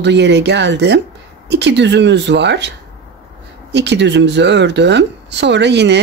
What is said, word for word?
yere geldim. İki düzümüz var. İki düzümüzü ördüm. Sonra yine